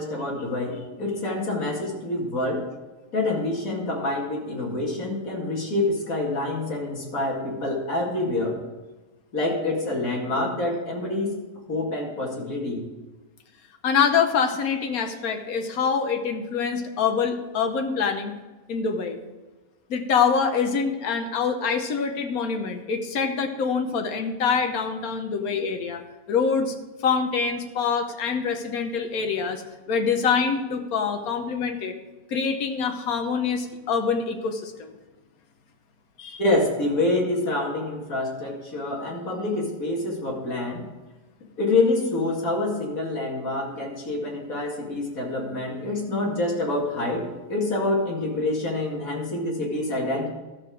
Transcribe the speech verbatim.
about Dubai, it sends a message to the world that ambition combined with innovation can reshape skylines and inspire people everywhere. Like it's a landmark that embodies hope and possibility. Another fascinating aspect is how it influenced urban, urban planning in Dubai. The tower isn't an ou- isolated monument, it set the tone for the entire downtown Dubai area. Roads, fountains, parks, and residential areas were designed to co- complement it, creating a harmonious urban ecosystem. Yes, the way the surrounding infrastructure and public spaces were planned, it really shows how a single landmark can shape an entire city's development. It's not just about height, it's about integration and enhancing the city's identity.